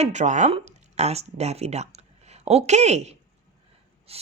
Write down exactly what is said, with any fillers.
drum? Asked Daffy Duck. Okay.